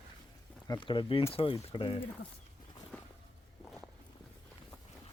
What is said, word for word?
ಹತ್ತು ಕಡೆ ಬೀನ್ಸು, ಇದು ಕಡೆ